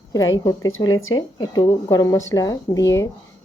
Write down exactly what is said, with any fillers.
Fry হতে চলেছে। একটু গরম মশলা দিয়ে